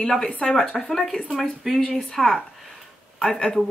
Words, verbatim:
I love it so much. I feel like it's the most bougiest hat I've ever